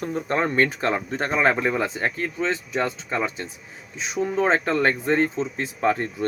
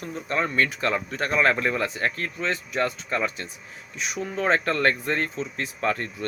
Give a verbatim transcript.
সুন্দর colour, mint colour, দুইটা colour available আছে, একই ড্রেস জাস্ট কালার চেঞ্জ। কি সুন্দর একটা luxury four piece party dress.